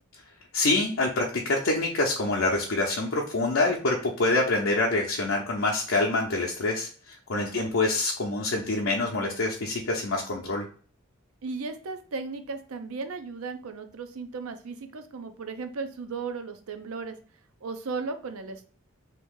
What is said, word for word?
Sí, al practicar técnicas como la respiración profunda, el cuerpo puede aprender a reaccionar con más calma ante el estrés. Con el tiempo es común sentir menos molestias físicas y más control. Y estas técnicas también ayudan con otros síntomas físicos, como por ejemplo el sudor o los temblores, o solo con el estrés.